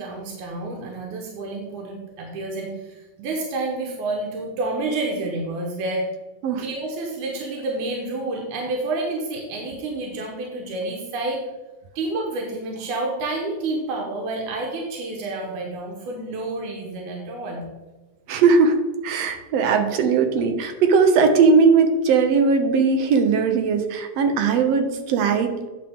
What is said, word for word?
counts down, another spoiling portal appears, and this time we fall into Tom and Jerry's universe where chaos is literally the main rule. And before I can say anything, you jump into Jerry's side, team up with him, and shout tiny team power while I get chased around by Tom for no reason at all. Absolutely, because uh, teaming with Jerry would be hilarious, and I would slide